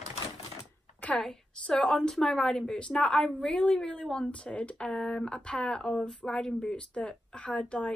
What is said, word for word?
Okay, so on to my riding boots. Now I really really wanted um a pair of riding boots that had like